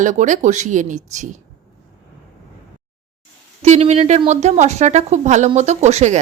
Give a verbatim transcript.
ভালো করে কষিয়ে নিচ্ছি। তিন মিনিটের মধ্যে মশলাটা খুব ভালো মতো কষে গেছে।